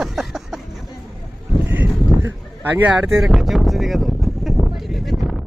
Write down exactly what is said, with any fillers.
ಹಂಗೆ ಆಡ್ತಿದ್ರೆ ಕಚ್ಚೆ ಬಿಡ್ತಿದ್ದೀಗ ಅದು